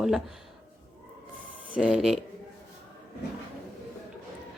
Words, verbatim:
Hola. Cere